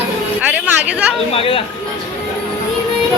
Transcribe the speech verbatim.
अरे मागे जा, मागे जा.